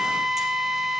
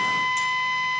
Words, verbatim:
(no speech)